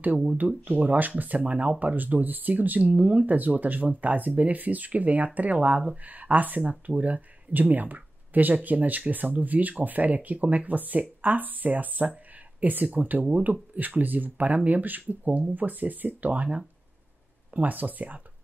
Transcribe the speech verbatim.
conteúdo do horóscopo semanal para os doze signos e muitas outras vantagens e benefícios que vêm atrelado à assinatura de membro. Veja aqui na descrição do vídeo, confere aqui como é que você acessa esse conteúdo exclusivo para membros e como você se torna um associado.